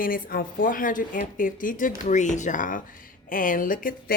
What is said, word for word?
And it's on four hundred fifty degrees, y'all. And look at that.